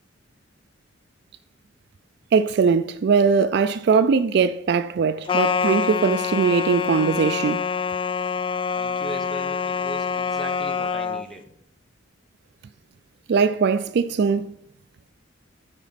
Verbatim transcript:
Excellent. Well, I should probably get back to it, but thank you for the stimulating conversation. Thank you as well. It was exactly what I needed. Likewise, speak soon.